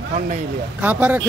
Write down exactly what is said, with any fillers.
Phone नहीं लिया। कहाँ पर रखे?